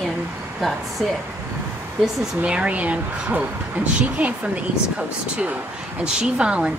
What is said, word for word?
and got sick. This is Marianne Cope, and she came from the East Coast too, and she volunteered.